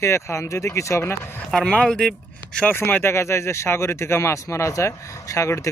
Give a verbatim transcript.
খেয়ে খান, যদি কিছু হবে না। আর মালদ্বীপ সবসময় দেখা যায় যে সাগরে থেকে মাছ মারা যায়, সাগর থেকে